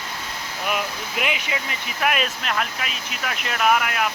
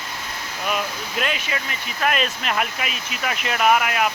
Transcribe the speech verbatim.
grey shade में चीता है, इसमें हल्का ही चीता शेड आ रहा है आप